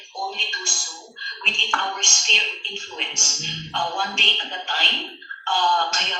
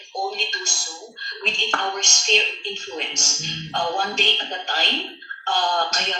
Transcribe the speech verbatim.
only do so within our sphere of influence, uh, one day at a time. Uh, kaya